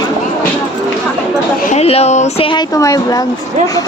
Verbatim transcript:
Hello, say hi to my vlogs.